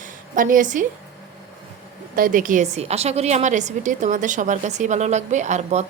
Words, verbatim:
বানিয়েছি, তাই দেখিয়েছি। আশা করি আমার রেসিপিটি তোমাদের সবার কাছেই ভালো লাগবে। আর বত